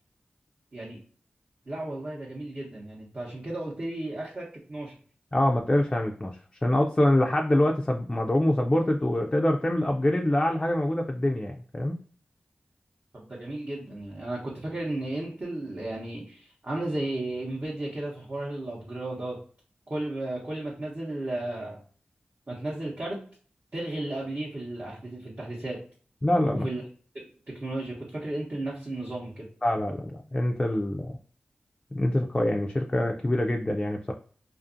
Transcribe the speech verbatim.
يعني لا والله ده جميل جدا، يعني انت عشان كده قلت لي اخرك اتناشر. اه ما تقلش عن اتناشر، عشان اصلا لحد دلوقتي سب... مدعوم وسبورتد، وتقدر تعمل ابجريد لاعلى حاجه موجوده في الدنيا يعني، فاهم. طب ده جميل جدا، يعني انا كنت فاكر ان انتل يعني عامله زي انفيديا كده في حوار الابجرادات، كل كل ما تنزل ما تنزل كارت تلغي اللي قبليه في الأحداث- في التحديثات لا لا لا وفي التكنولوجيا. كنت فاكر انتل نفس النظام كده. لا لا لا لا انت ال... انت الق- يعني شركه كبيره جدا يعني بصراحه.